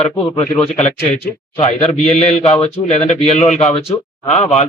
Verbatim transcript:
వరకు ప్రతిరోజు కలెక్ట్ చేయొచ్చు. సో ఐదర్ బిఎల్ఏలు కావచ్చు లేదంటే బిఎల్ఓలు కావచ్చు, వాళ్ళ